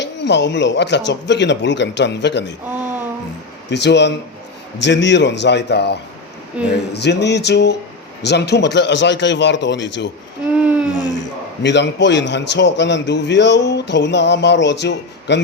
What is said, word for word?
mà ôm lo at la chop vekin a bul kan tran vekani ti chuan Jenny ron zai ta Jenny chu zan thu matla azai tlai war to ni chu midang point han chok kan an du viau thona ama ro chu kan